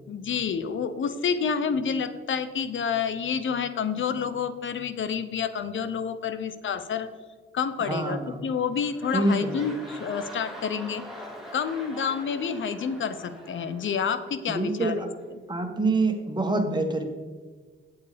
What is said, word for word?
जी, उ उससे क्या है मुझे लगता है कि ग ये जो है कमज़ोर लोगों पर भी गरीब या कमज़ोर लोगों पर भी इसका असर कम पड़ेगा हाँ, क्योंकि वो भी थोड़ा हाइजीन स स्टार्ट करेंगे। कम दाम में भी हाइजीन कर सकते हैं। जी, आपके क्या बिल्कुल विचार अ, हैं इस पे? आपने बहुत बेहतर